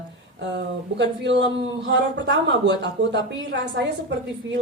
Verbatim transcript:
uh, bukan film horor pertama buat aku, tapi rasanya seperti film